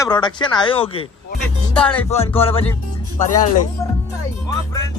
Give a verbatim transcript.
Production ആയി നോക്ക്. എന്താണ് ഈ ഫോൺ കോളെ പറ്റി പറയാനുള്ളത്?